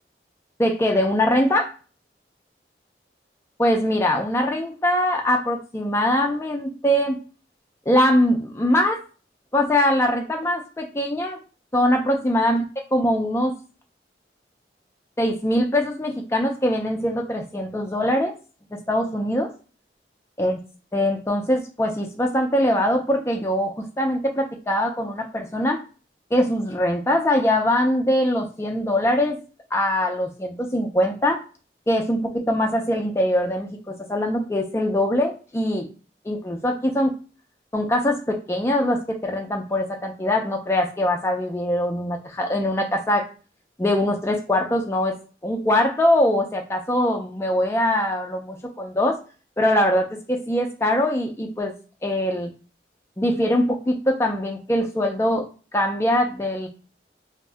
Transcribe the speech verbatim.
¿De qué? ¿De una renta? Pues mira, una renta aproximadamente, la más, o sea, la renta más pequeña son aproximadamente como unos seis mil pesos mexicanos, que vienen siendo trescientos dólares de Estados Unidos. Este, entonces, pues sí es bastante elevado, porque yo justamente platicaba con una persona que sus rentas allá van de los cien dólares a los ciento cincuenta, que es un poquito más hacia el interior de México. Estás hablando que es el doble, y incluso aquí son, son casas pequeñas las que te rentan por esa cantidad. No creas que vas a vivir en una, caja, en una casa de unos tres cuartos, no, es un cuarto, o si acaso me voy a lo mucho con dos, pero la verdad es que sí es caro, y, y pues el, difiere un poquito también que el sueldo cambia del